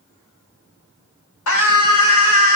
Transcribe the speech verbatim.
(no speech)